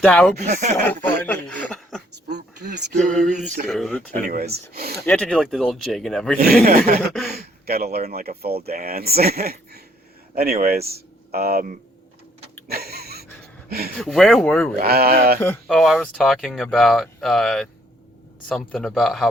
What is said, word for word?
That would be so funny. Spooky, scary skeletons. Anyways. You have to do like the little jig and everything. Gotta learn like a full dance. Anyways. Um... Where were we? Uh, oh, I was talking about uh, something about how